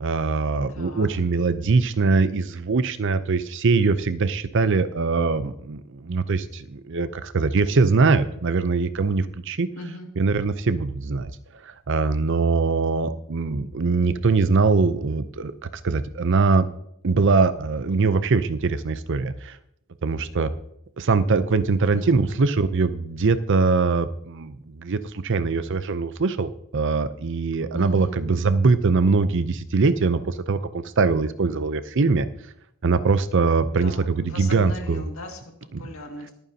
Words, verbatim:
а, о очень Так. мелодичная и звучная. То есть все ее всегда считали, ам, ну, то есть, э, как сказать, ее все знают. Наверно, и кому не включи, Мгм. ее, наверно, все будут знать. А, но, м, никто не знал, вот, э, как сказать, она была, э, у нее вообще очень интересная история, потому что сам Та Квентин Тарантино услышал ее где-то, м, где-то случайно ее совершенно услышал, а, и она была как Мгм. бы забыта на многие десятилетия, но после того, как он вставил и использовал ее в фильме, она просто принесла Так, какую-то возобновил, гигантскую да, свою популярность.